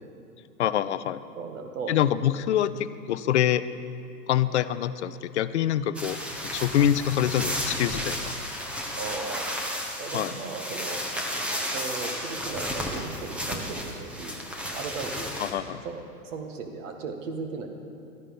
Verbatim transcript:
はいはいはいはい。そうなるえ、なんとか僕は結構それ、反対派になっちゃうんすけど、逆になんかこう、植民地化されちゃうんじゃない、地球自体が。ああ、ただ、はい。まあ、その、そうする気ならば別にそっちからでもいいし、改めて、はいはいはい。そその時点で、あっちが気づいてない。